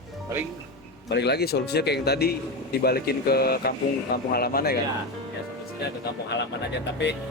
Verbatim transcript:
Paling balik lagi solusinya kayak yang tadi dibalikin ke kampung kampung halamannya kan? Ya, ya solusinya ke kampung halaman aja. Tapi